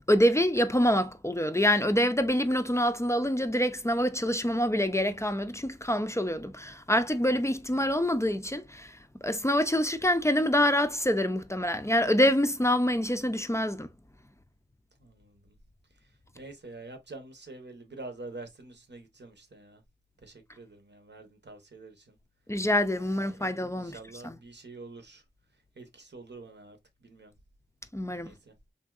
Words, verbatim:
ödevi yapamamak oluyordu. Yani ödevde belli bir notun altında alınca direkt sınava çalışmama bile gerek kalmıyordu. Çünkü kalmış oluyordum. Artık böyle bir ihtimal olmadığı için sınava çalışırken kendimi daha rahat hissederim muhtemelen. Yani ödev mi sınav mı endişesine düşmezdim. Neyse ya, yapacağımız şey belli. Biraz daha derslerin üstüne gideceğim işte ya. Teşekkür ederim yani verdiğin tavsiyeler için. Rica ederim. Umarım faydalı olmuştur sana. İnşallah bir şey olur. Etkisi olur bana, artık bilmiyorum. Umarım. Neyse.